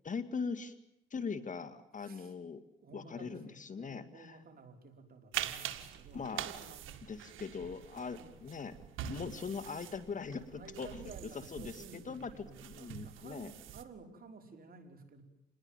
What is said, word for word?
だいぶ種類が、あの、分かれるんですね。大まかな分け方だったんですけど。まあ、ですけど、あ、ね、もうその間ぐらいがあると間ぐらい良さそうですけど、まあ、と、うん、あるね。あるのかもしれないんですけど